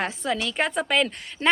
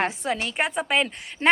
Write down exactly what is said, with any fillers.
ส่วนนี้ก็จะเป็น